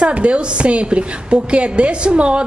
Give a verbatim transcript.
a Deus sempre, porque é desse modo